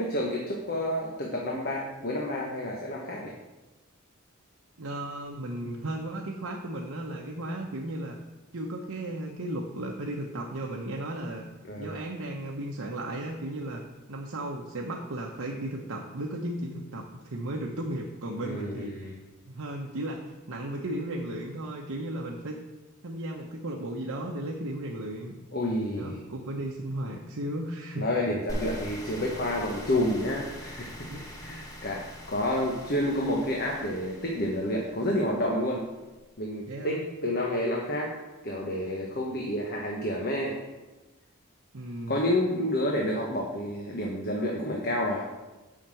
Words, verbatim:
Trường kiến trúc từ tầm năm ba, cuối năm ba hay là sẽ làm khác nhỉ? Ờ, mình hên có cái khóa của mình đó là cái khóa kiểu như là chưa có cái cái luật là phải đi thực tập, nhưng mà mình nghe nói là ừ. giáo án đang biên soạn lại á, kiểu như là năm sau sẽ bắt là phải đi thực tập, đứa có chứng chỉ thực tập thì mới được tốt nghiệp. Còn bên ừ. mình thì hơn chỉ là nặng về cái điểm rèn luyện thôi, kiểu như là mình phải tham gia một cái câu lạc bộ gì đó để lấy cái điểm rèn luyện. Ôi đó, cũng phải đi sinh hoạt xíu. Nói về điểm rèn luyện thì trường Bách Khoa còn trù nhá. Cả có chuyên có một cái app để tích điểm rèn luyện, có rất nhiều hoạt động luôn. Mình yeah. tích từ năm này năm khác kiểu để không bị hạ hành kiểm ấy. Ừ. Có những đứa để được học bổng thì điểm rèn luyện cũng phải cao rồi.